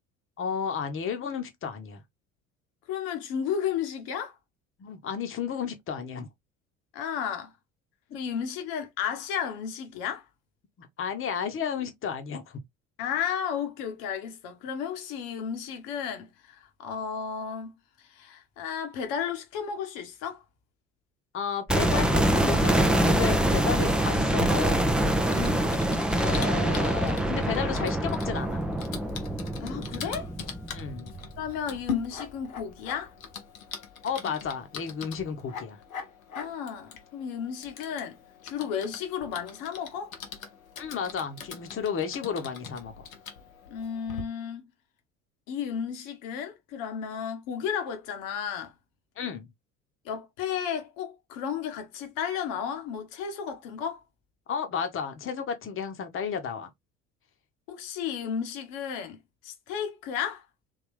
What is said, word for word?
어, 아니, 일본 음식도 아니야. 그러면 중국 음식이야? 아니, 중국 음식도 아니야. 아, 그 이 음식은 아시아 음식이야? 아니, 아시아 음식도 아니야. 아, 오케이, 오케이, 알겠어. 그러면 혹시 이 음식은, 어, 아, 배달로 시켜 먹을 수 있어? 아, 배달도, 배달도 가능해. 근데 배달도 잘 시켜 먹진 않아. 아, 그래? 응. 그러면 이 음식은 고기야? 어, 맞아. 이 음식은 고기야. 아, 그럼 이 음식은 주로 외식으로 많이 사 먹어? 응, 맞아. 주- 주로 외식으로 많이 사 먹어. 음, 이 음식은 그러면 고기라고 했잖아. 응. 옆에 꼭 그런 게 같이 딸려 나와? 뭐 채소 같은 거? 어, 맞아. 채소 같은 게 항상 딸려 나와. 혹시 이 음식은 스테이크야?